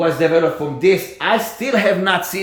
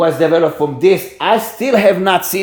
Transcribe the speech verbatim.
was developed from this, I still have not seen